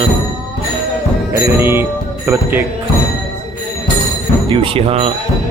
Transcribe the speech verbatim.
घरी प्रत्येक दिवशी हा